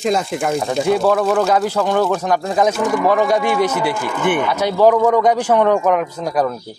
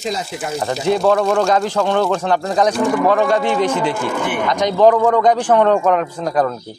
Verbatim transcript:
আচ্ছা, যে বড় বড় গাভী সংগ্রহ করছেন আপনাদের কালেকশনে তো বড় গাভী বেশি দেখি। আচ্ছা, এই বড় বড় গাভী সংগ্রহ করার পিছনে কারণ কি?